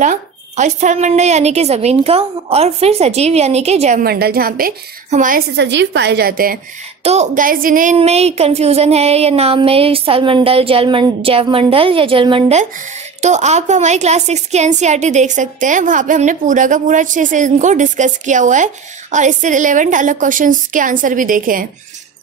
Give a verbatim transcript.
सत्ता और स्थल मंडल यानी कि जमीन का, और फिर सजीव यानी कि जैव मंडल जहाँ पे हमारे सजीव पाए जाते हैं। तो गाइस जिन्हें इनमें कंफ्यूजन है या नाम में स्थल मंडल, जैव मंडल या जल मंडल, तो आप हमारी क्लास सिक्स की एनसीईआरटी देख सकते हैं, वहाँ पे हमने पूरा का पूरा अच्छे से इनको डिस्कस किया हुआ है और इससे रिलेवेंट अलग क्वेश्चंस के आंसर भी देखे हैं।